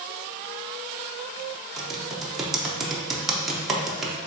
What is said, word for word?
(no speech)